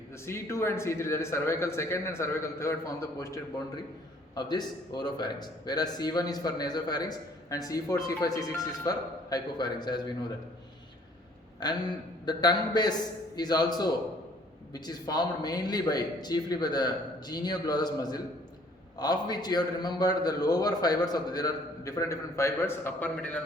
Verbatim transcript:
C two and C three, that is cervical second and cervical third, form the posterior boundary of this oropharynx, whereas C one is for nasopharynx and C four, C five, C six is for hypopharynx, as we know that. And the tongue base is also, which is formed mainly by, chiefly by the genioglossus muscle, of which you have to remember the lower fibers of the, there are different different fibers, upper, middle and